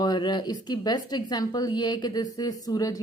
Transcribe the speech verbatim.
और इसकी best example ये है कि जैसे सूरज